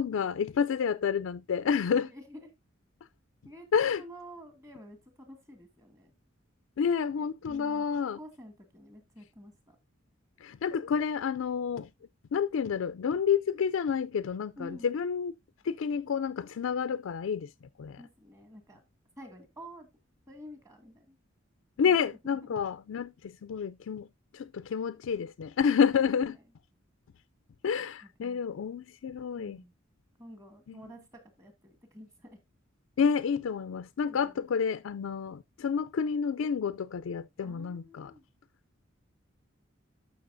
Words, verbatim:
が一発で当たるなんて。意外とそのゲームめっちゃ楽しいですよね。ねえ、本当だ。高校生の時にめっちゃやってました。なんかこれ、あの、なんて言うんだろう、論理付けじゃないけど、なんか自うん。分的にこう、なんかつながるからいいですね、これ。ですね。なんか最後に、おお、そういう意味かみたいね、なんか、なってすごい気も、ちょっと気持ちいいですね。な。ですね。わかえ、でもる。面白い。今後友達とかとやってみてください。え、いいと思います。なんか、あとこれ、あの、その国の言語とかでやってあもなんか、